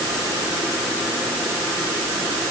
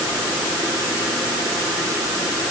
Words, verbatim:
(no speech)